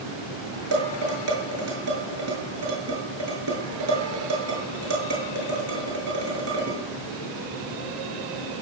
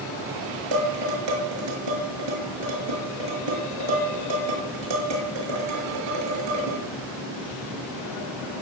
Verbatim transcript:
(no speech)